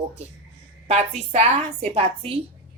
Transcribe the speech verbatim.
Ok. Parti ça, c'est parti.